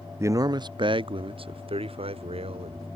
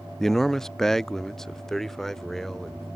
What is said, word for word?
The enormous bag limits of thirty-five rail and